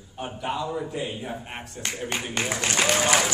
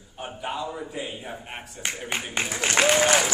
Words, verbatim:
A dollar a day, you have access to everything.